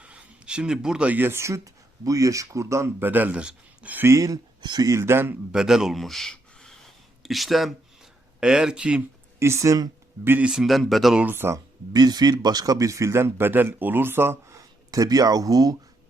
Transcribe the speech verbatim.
Şimdi burada yescud bu yeşkurdan bedeldir. Fiil fiilden bedel olmuş. İşte eğer ki isim bir isimden bedel olursa, bir fiil başka bir fiilden bedel olursa tebi'ahu